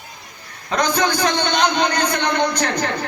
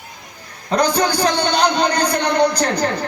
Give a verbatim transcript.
রাসূল সাল্লাল্লাহু আলাইহি ওয়াসাল্লাম বলছেন